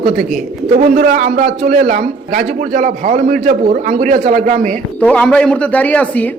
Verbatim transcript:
থেকে। তো বন্ধুরা আমরা চলে এলাম গাজীপুর জেলা ভাওয়াল মির্জাপুর আঙ্গুরিয়া চালা গ্রামে। তো আমরা এই মুহূর্তে দাঁড়িয়ে আছি